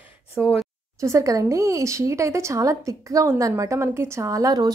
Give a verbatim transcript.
So చూసారు కదండి, ఈ షీట్ అయితే చాలా థిక్గా ఉందన్నమాట. మనకి చాలా రోజు